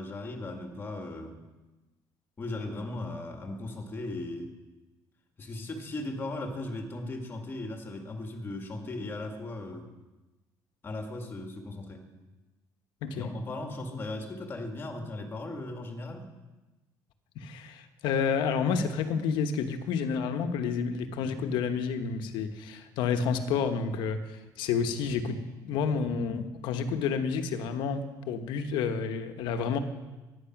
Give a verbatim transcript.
J'arrive à ne pas. euh, Oui, j'arrive vraiment à, à me concentrer. Et... Parce que c'est sûr que s'il y a des paroles, après je vais être tenté de chanter et là ça va être impossible de chanter et à la fois, euh, à la fois se, se concentrer. Et en, en Ok. parlant de chansons d'ailleurs, est-ce que toi t'arrives bien à retenir les paroles euh, en général? Euh, alors moi, c'est très compliqué parce que du coup, généralement, quand, les, les- quand j'écoute de la musique, donc c'est dans les transports, donc euh, c'est aussi, j'écoute, moi, mon, quand j'écoute de la musique, c'est vraiment pour but, euh, là, vraiment